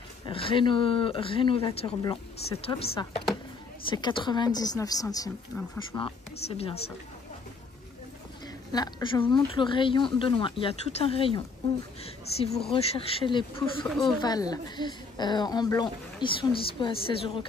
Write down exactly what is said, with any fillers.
Réno... Rénovateur blanc. C'est top ça. C'est quatre-vingt-dix-neuf centimes. Donc franchement, c'est bien ça. Là, je vous montre le rayon de loin. Il y a tout un rayon où, si vous recherchez les poufs ovales euh, en blanc, ils sont dispo à seize euros.